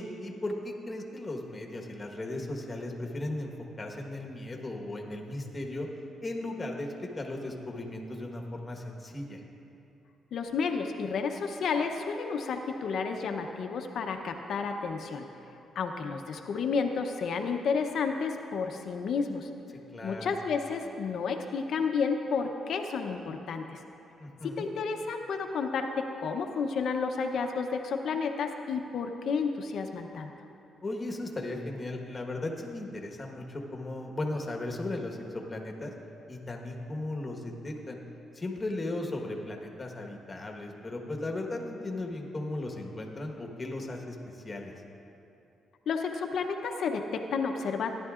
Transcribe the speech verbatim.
¿y por qué crees que los medios y las redes sociales prefieren enfocarse en el miedo o en el misterio en lugar de explicar los descubrimientos de una forma sencilla? Los medios y redes sociales suelen usar titulares llamativos para captar atención, aunque los descubrimientos sean interesantes por sí mismos. Sí, claro. Muchas veces no explican bien por qué son importantes. Si te Ujú. interesa, puedo contarte cómo funcionan los hallazgos de exoplanetas y por qué entusiasman tanto. Oye, eso estaría genial. La verdad sí me interesa mucho cómo, bueno, saber sobre los exoplanetas y también cómo los detectan. Siempre leo sobre planetas habitables, pero pues la verdad no entiendo bien cómo los encuentran o qué los hace especiales. Los exoplanetas se detectan observando